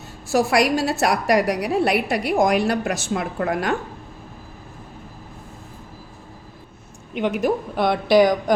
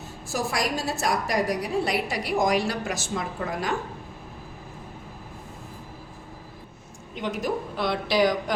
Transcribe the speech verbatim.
So five minutes ಆಗ್ತಾ ಇದ್ದಂಗೆ ಲೈಟಾಗಿ ಆಯಿಲ್ನ ಬ್ರಷ್ ಮಾಡ್ಕೊಳ್ಳೋಣ. ಇವಾಗಿದು